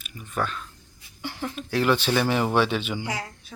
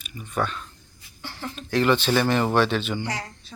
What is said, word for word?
বাহ, এগুলো ছেলে মেয়ে উভয়দের জন্য।